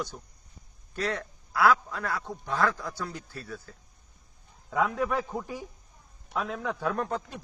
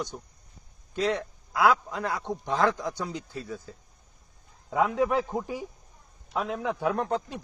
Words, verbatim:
છું કે આપ અને આખું ભારત અચંબિત થઈ જશે. રામદેવભાઈ ખૂટી અને એમના ધર્મપત્ની